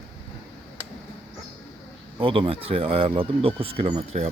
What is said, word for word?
Odometreyi ayarladım. dokuz kilometre yaptım.